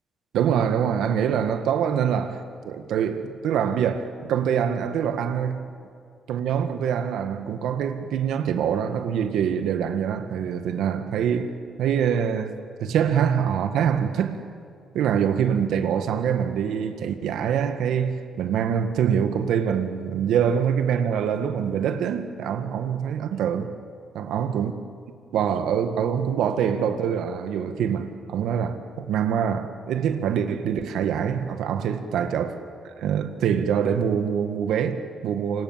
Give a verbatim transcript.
Đúng rồi, đúng rồi, anh nghĩ là nó tốt quá, nên là tự, tức là bây giờ công ty anh à, tức là anh trong nhóm công ty anh là cũng có cái cái nhóm chạy bộ đó, nó cũng duy trì đều đặn vậy đó, thì, thì là thấy thấy ờ, thì sếp thấy họ họ thấy họ cũng thích. Tức là dù khi mình chạy bộ xong cái mình đi chạy giải á, cái mình mang thương hiệu công ty mình mình dơ cái mấy cái banner lên lúc mình về đích á, ông ông thấy ấn tượng. Xong ông cũng bỏ ở ở ông cũng bỏ tiền đầu tư, là dù khi mà ông nói là một năm á, ít nhất phải đi đi được hai giải, và ông sẽ tài trợ ờ, tiền cho để mua mua mua vé, mua mua